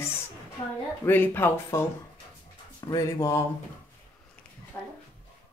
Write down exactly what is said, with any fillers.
Violet. Really powerful, really warm.